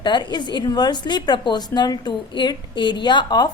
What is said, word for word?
is inversely proportional to its area of